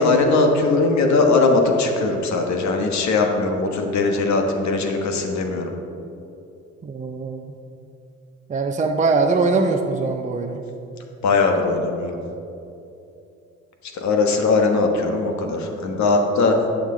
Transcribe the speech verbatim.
Arena atıyorum ya da aram atıp çıkıyorum sadece. Hani hiç şey yapmıyorum. Oturup dereceli atayım, dereceli kasayım demiyorum. Hmm. Yani sen bayağıdır oynamıyorsun o zaman bu oyunu. Bayağıdır oynamıyorum. İşte ara sıra arena atıyorum o kadar. Yani daha hatta